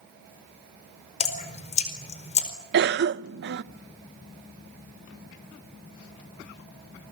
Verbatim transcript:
(no speech)